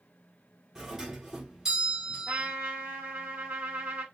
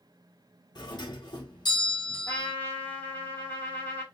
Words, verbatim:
(no speech)